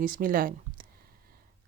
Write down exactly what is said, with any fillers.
Bismillah.